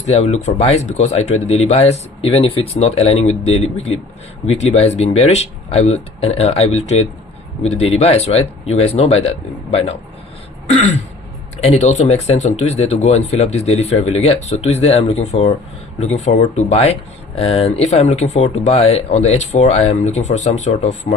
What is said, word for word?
I will look for bias because I trade the daily bias. Even if it's not aligning with daily weekly weekly bias being bearish, I will and uh, I will trade with the daily bias, right? You guys know by that by now. And it also makes sense on Tuesday to go and fill up this daily fair value gap. So Tuesday I'm looking for looking forward to buy, and if I'm looking forward to buy on the H four, I am looking for some sort of market